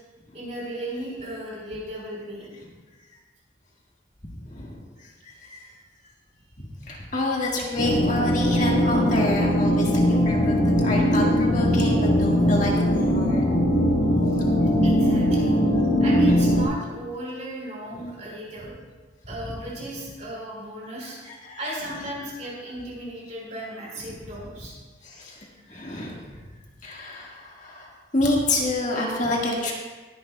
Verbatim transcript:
in a really uh, relatable way. Oh, that's a great quality in an author. I'm always looking for books that are thought provoking but don't feel like homework. Exactly. And it's not overly long either, uh, which is a bonus. I sometimes get intimidated by massive tomes. Me too. I feel like I've